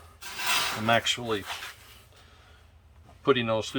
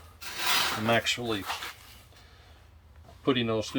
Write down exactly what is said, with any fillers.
I'm actually putting those through